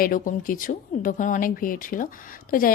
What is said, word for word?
এরকম কিছু, তখন অনেক ভিড় ছিল। তো যাই